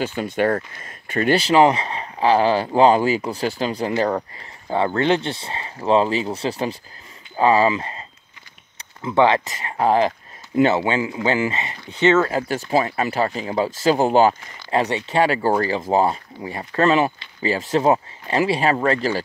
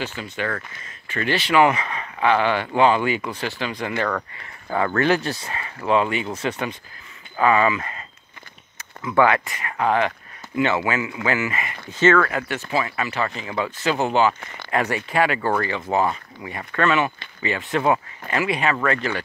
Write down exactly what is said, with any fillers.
systems. They're traditional uh, law legal systems, and they're uh, religious law legal systems. Um, but uh, no, when when here at this point, I'm talking about civil law as a category of law. We have criminal, we have civil, and we have regulatory.